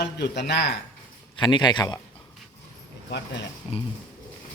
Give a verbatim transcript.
อยู่ต่อหน้าคันนี้ใครขับอ่ะไอ้ก๊อตนี่แหละ